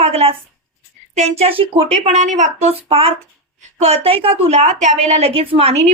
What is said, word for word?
वागलास, त्यांच्याशी खोटेपणाने वागतोस पार्थ, कळतंय का तुला? त्यावेळेला लगेच मानिनी